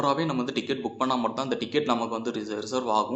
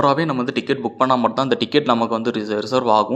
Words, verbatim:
ப்ராவே நம்ம வந்து ticket book பண்ணால் மட்டும் தான் அந்த டிக்கெட் நமக்கு வந்து ரிசர்வ் ஆகும்.